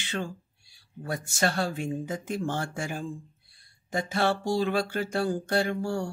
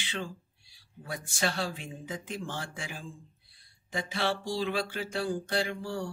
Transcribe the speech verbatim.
वत्सः विन्दति मातरं तथा पूर्वकृतं कर्म